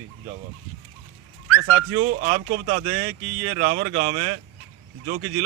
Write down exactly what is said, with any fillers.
जवाब। तो साथियों आपको बता दें कि ये रावर गांव है जो कि जिला